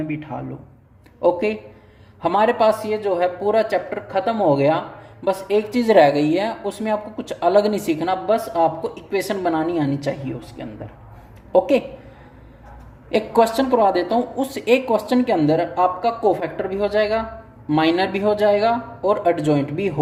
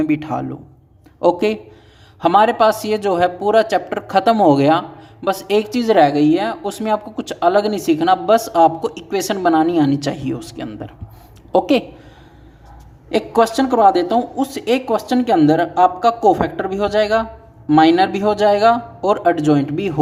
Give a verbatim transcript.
बिठा लो। ओके, हमारे पास ये जो है पूरा चैप्टर ख़त्म हो गया। बस एक चीज़ रह गई है, उसमें आपको कुछ अलग नहीं सीखना, बस आपको इक्वेशन बनानी आनी चाहिए उसके अंदर। ओके, एक क्वेश्चन करवा देता हूँ। उस एक क्वेश्चन के अंदर आपका कोफैक्टर भी हो जाएगा, माइनर भी हो जाएगा और एडजॉइंट भी हो